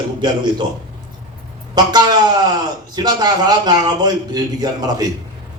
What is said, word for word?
gobyerno ito. Pagka sila nakakalam, nakakamoy, binibigyan ng malaki.